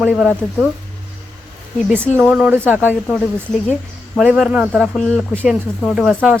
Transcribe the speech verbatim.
ಮಳೆ ಬರತ್ತಿತ್ತು. ಈ ಬಿಸಿಲು ನೋಡಿ ನೋಡಿ ಸಾಕಾಗಿತ್ತು ನೋಡಿರಿ. ಬಿಸಿಲಿಗೆ ಮಳೆ ಬರೋಣ ಒಂಥರ ಫುಲ್ ಖುಷಿ ಅನ್ಸುತ್ತೆ ನೋಡಿರಿ. ಹೊಸ ವರ್ಷ